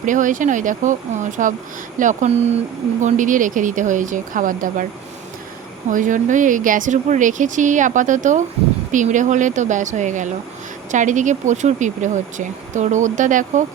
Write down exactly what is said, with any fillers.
পড়ে হয়েছে না, ওই দেখো সব লক্ষণ গণ্ডি দিয়ে রেখে দিতে হয়েছে খাবার দাবার, ওই জন্যই গ্যাসের উপর রেখেছি আপাতত। পিঁপড়ে হলে তো ব্যাস হয়ে গেল, চারিদিকে প্রচুর পিঁপড়ে হচ্ছে। তো রোদটা দেখো